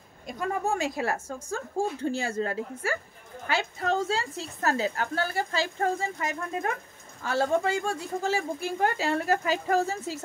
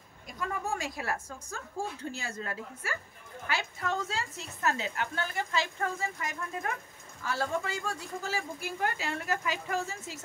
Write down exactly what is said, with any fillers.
এখন হ'ব মেখেলা চকচোন খুব ধুনিয়া জোৰা দেখিছে five thousand six hundred আপোনালোকে five thousand five hundred ত ল'ব পাৰিব যিসকলে বুকিং কৰে তেওঁলোকে five thousand six hundred